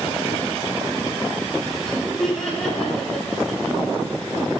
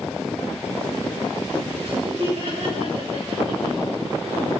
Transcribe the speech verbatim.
(no speech)